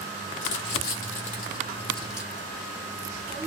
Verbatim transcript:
(no speech)